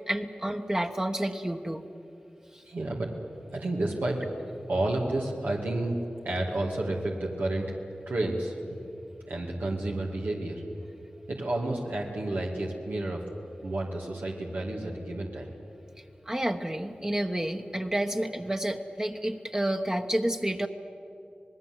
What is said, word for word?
and on platforms like YouTube. Yeah, but I think despite all of this, I think ad also reflect the current trends and the consumer behavior. It almost acting like a mirror of what the society values at a given time. I agree. In a way, advertisement was a, like it uh, captured the spirit of